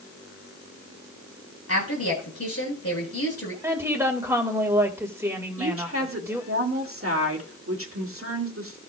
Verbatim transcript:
After the execution, they refused to. Re- and he'd uncommonly like to see any man. Each has its family side, which concerns the